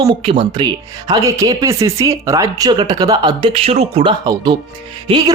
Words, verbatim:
ಮುಖ್ಯಮಂತ್ರಿ ಹಾಗೆ ಕೆಪಿಸಿಸಿ ರಾಜ್ಯ ಘಟಕದ ಅಧ್ಯಕ್ಷರೂ ಕೂಡ ಹೌದು. ಹೀಗೆ